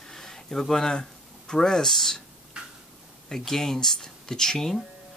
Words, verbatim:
If we're gonna press against the chin,